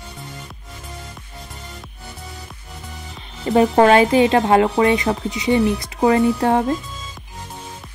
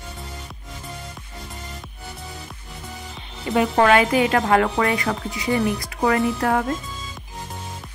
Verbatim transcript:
এবার কড়াইতে এটা ভালো করে সব কিছুর সাথে মিক্সড করে নিতে হবে।